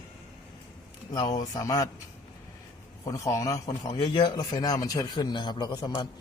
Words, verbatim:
เราสามารถขนของเนาะขนของเยอะๆแล้วไฟหน้ามันเชิดขึ้นนะครับเราก็สามารถ